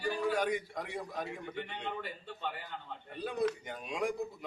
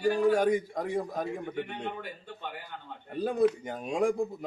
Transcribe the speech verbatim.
അറിയിക്കാൻ പറ്റത്തില്ല. എല്ലാം ഞങ്ങളിപ്പോ